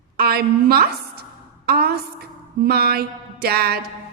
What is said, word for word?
I must ask my dad